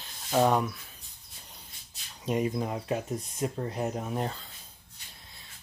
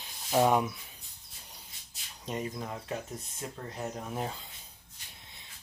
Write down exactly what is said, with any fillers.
Um, yeah, even though I've got this zipper head on there.